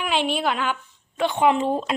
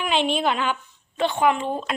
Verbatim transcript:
ข้างในนี้ก่อนนะครับด้วยความรู้อัน